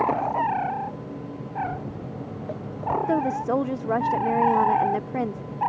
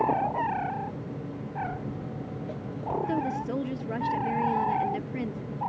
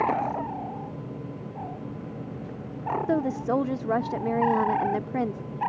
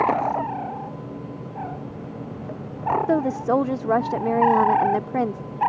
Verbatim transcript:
So the soldiers rushed at Mariana and the prince,